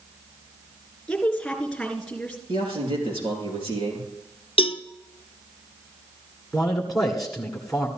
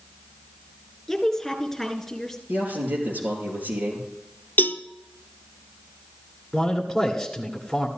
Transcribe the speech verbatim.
Give these happy tidings to your... He often did this while he was eating. Wanted a place to make a farm.